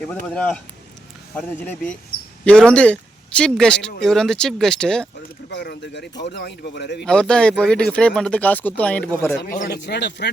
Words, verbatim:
இப்போ வந்து பார்த்தீங்கன்னா அடுத்த ஜிலேபி. இவர் வந்து சீப் கெஸ்ட் இவர் வந்து சீப் கெஸ்ட்டு அவர் தான் வாங்கிட்டு போகிறாரு. அவர் தான் இப்போ வீட்டுக்கு ஃப்ரை பண்ணுறதுக்கு காசு கொடுத்து வாங்கிட்டு போகிறாரு.